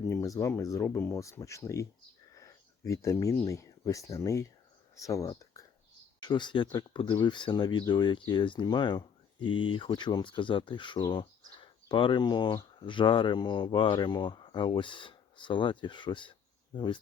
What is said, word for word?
Сьогодні ми з вами зробимо смачний вітамінний весняний салатик. Щось я так подивився на відео, яке я знімаю, і хочу вам сказати, що паримо, жаримо, варимо, а ось салатів щось не вистачає.